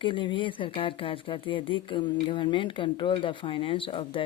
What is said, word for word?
के लिए भी सरकार कार्य करती है। दी government control the finance of the